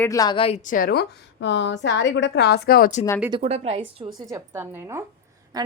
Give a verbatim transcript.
Shade లాగా ఇచ్చారు. శారీ కూడా క్రాస్గా వచ్చిందండి. ఇది కూడా ప్రైస్ చూసి చెప్తాను నేను.